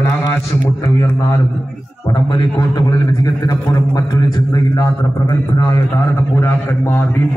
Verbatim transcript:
ആകാശം മുട്ട ഉയർന്നാലും വടംവലി കോട്ടകളിൽ വിജയത്തിനപ്പുറം മറ്റൊരു ചിന്തയില്ലാത്ത പ്രഗത്ഭനായ താരതമ്പൂരാക്കന്മാർ